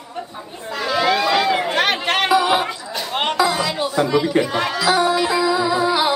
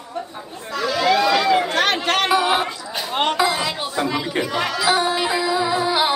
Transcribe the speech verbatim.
ท่านผู้มีเกียรติครับ